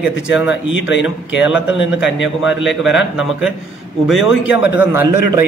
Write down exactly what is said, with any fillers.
എത്തിച്ചേർന്ന ഈ ട്രെയിനും കേരളത്തിൽ നിന്ന് കന്യാകുമാരിയിലേക്ക് വരാൻ നമുക്ക് ഉപയോഗിക്കാൻ പറ്റുന്ന നല്ലൊരു ട്രെയിൻ